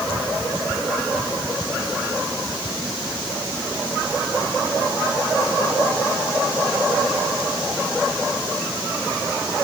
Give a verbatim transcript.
(no speech)